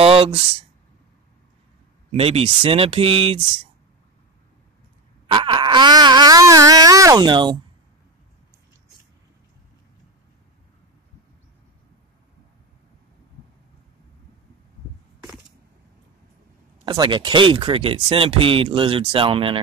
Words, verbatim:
bugs, maybe centipedes. I, I, I, I don't know. That's like a cave cricket, centipede, lizard, salamander.